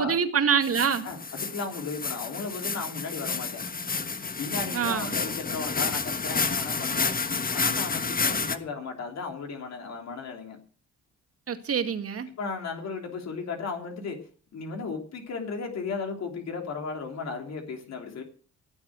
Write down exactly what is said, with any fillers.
உதவி பண்ணாங்களா? அதுக்கெல்லாம் அவங்க உதவி பண்ணாங்க. அவங்கள வந்து நான் முன்னாடி வர மாட்டேன். பின்னாடி வந்தா நான் கத்துறேன், நான் பண்ணுவேன். ஆனா நான் முன்னாடி வர மாட்டேன். அதுதான் அவங்களுடைய மன மனநிலைங்க. சரிங்க. இப்ப நான் நண்பர்கள்ட்ட போய் சொல்லி காட்டுறேன். அவங்க வந்துட்டு நீ வந்து ஒப்பிக்கிறன்றதே தெரியாத அளவுக்கு ஒப்பிக்கிற, பரவாயில்ல, ரொம்ப அருமையா பேசுன அப்படி சொல்லி